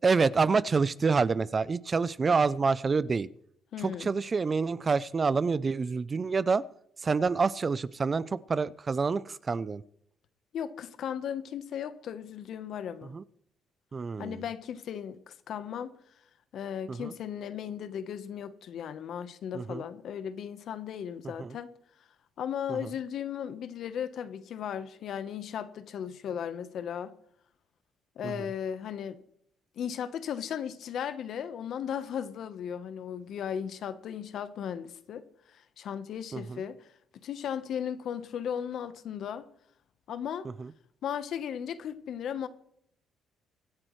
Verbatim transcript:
Evet ama çalıştığı halde mesela hiç çalışmıyor, az maaş alıyor değil. Çok Hmm. çalışıyor, emeğinin karşılığını alamıyor diye üzüldüğün ya da senden az çalışıp senden çok para kazananı kıskandığın. Yok, kıskandığım kimse yok da üzüldüğüm var Hı ama. hı. Hani Hmm. ben kimsenin kıskanmam. Eee, Hı hı. kimsenin emeğinde de gözüm yoktur yani, maaşında Hı hı. falan. Öyle bir insan değilim Hı hı. zaten. Hı Ama hı. üzüldüğüm birileri tabii ki var. Yani inşaatta çalışıyorlar mesela. Hı hı. Eee, hani inşaatta çalışan işçiler bile ondan daha fazla alıyor. Hani o güya inşaatta inşaat mühendisi, şantiye Hı hı. şefi. Bütün şantiyenin kontrolü onun altında. Hı Ama hı. maaşa gelince kırk bin lira